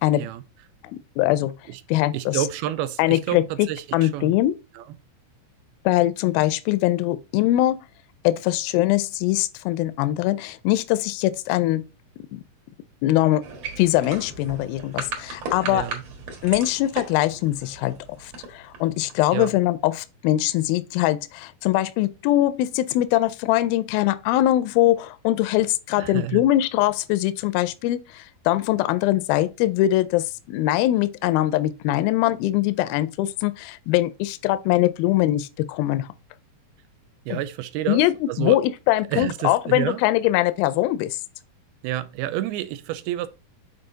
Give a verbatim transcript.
Eine Ja. also, Ich wie heißt ich glaube das? schon, dass ich Eine glaube Kritik tatsächlich an schon, dem ja. weil zum Beispiel, wenn du immer etwas Schönes siehst von den anderen nicht, dass ich jetzt ein norm fieser Mensch bin oder irgendwas, aber Ja. Menschen vergleichen sich halt oft. Und ich glaube, Ja. wenn man oft Menschen sieht, die halt zum Beispiel du bist jetzt mit deiner Freundin keine Ahnung wo und du hältst grad den Blumenstrauß für sie zum Beispiel, dann von der anderen Seite würde das mein Miteinander mit meinem Mann irgendwie beeinflussen, wenn ich grad meine Blumen nicht bekommen habe. Ja, ich verstehe das. Irgendwo Also, ist da ein es Punkt, ist auch wenn du ja. keine gemeine Person bist. Ja, ja, irgendwie ich verstehe, was